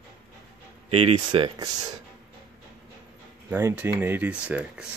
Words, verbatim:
eighty-six. nineteen eighty-six.